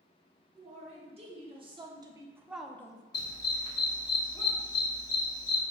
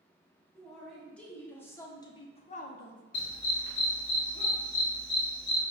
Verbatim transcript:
You are indeed a son to be proud of.